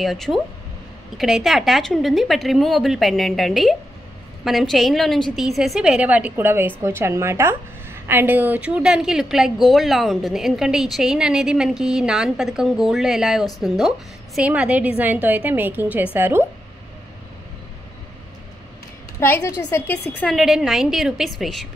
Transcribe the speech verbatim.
చేయొచ్చు. ఇక్కడైతే అటాచ్ ఉంటుంది బట్ రిమూవబుల్ పెండెంట్ అండి. మనం చైన్లో నుంచి తీసేసి వేరే వాటికి కూడా వేసుకోవచ్చు అనమాట. అండ్ చూడడానికి లుక్ లైక్ గోల్డ్ లా ఉంటుంది, ఎందుకంటే ఈ చైన్ అనేది మనకి నాన్ పథకం గోల్డ్లో ఎలా వస్తుందో సేమ్ అదే డిజైన్తో అయితే మేకింగ్ చేశారు. ప్రైస్ వచ్చేసరికి six hundred and ninety rupees free shipping.